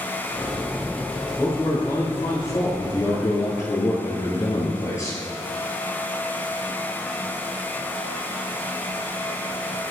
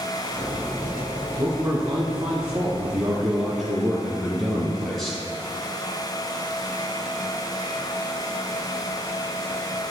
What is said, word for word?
Workmen are blind to find fault with the archaeological work that had been done on the place.